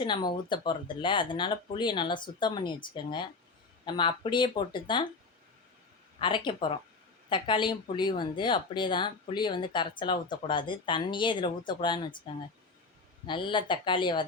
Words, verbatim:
நம்ம ஊற்ற போகிறதில்ல. அதனால் புளியை நல்லா சுத்தம் பண்ணி வச்சுக்கோங்க. நம்ம அப்படியே போட்டு தான் அரைக்க போகிறோம். தக்காளியும் புளியும் வந்து அப்படியே தான், புளியை வந்து கரைச்சலாக ஊற்றக்கூடாது, தண்ணியே இதில் ஊற்றக்கூடாதுன்னு வச்சுக்கோங்க. நல்லா தக்காளியை வத